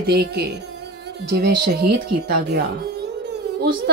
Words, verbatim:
दे के जिवें शहीद किया गया। उस